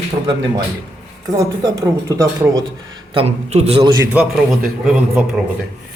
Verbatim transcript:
проблем немає. Казали, туди провод, туди провод, там, тут заложіть два проводи, вивели два проводи.